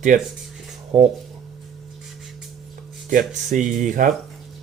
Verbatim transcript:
เจ็ดหกเจ็ดสี่ครับ